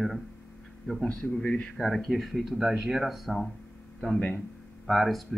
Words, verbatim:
Eu consigo verificar aqui efeito da geração também para explicar